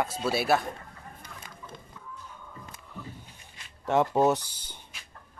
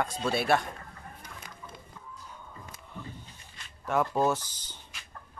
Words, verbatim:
Tax Bodega. Tapos